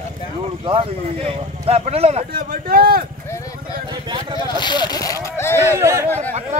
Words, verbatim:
ಇವಳು ಗಾಡಿ ಬಡ್ಡಲ್ಲ ಬಡ್ಡ ಬಡ್ಡ